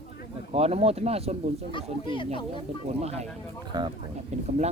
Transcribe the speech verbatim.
ขออนุโมทนาส่วนบุญส่วนกุศลที่ญาติโยมเพิ่นโอนมาให้ครับเป็นกำลัง